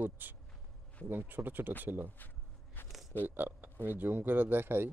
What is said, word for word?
একদম ছোট ছোট ছিল। তো আমি জুম করে দেখাই।